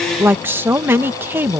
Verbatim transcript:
Like so many cables